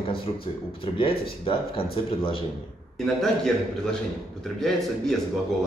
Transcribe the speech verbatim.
конструкции употребляется всегда в конце предложения. Иногда герунд предложения употребляется без глагола